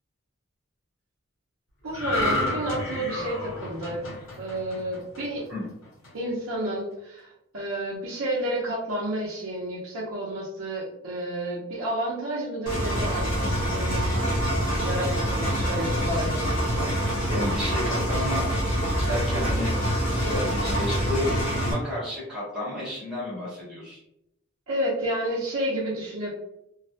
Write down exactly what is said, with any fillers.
Burada yönetimin aklıma bir şey takıldı. Ee, bir insanın e, bir şeylere katlanma eşiğinin yüksek olması e, bir avantaj mıdır, dezavantaj mıdır? Merak ettim. Şöyle sorayım. Yani bir şeye katlanma derken hani yaşadığı duruma karşı katlanma eşiğinden mi bahsediyorsun? Evet, yani şey gibi düşünüp